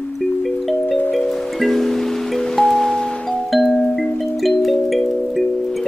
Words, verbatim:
(no speech)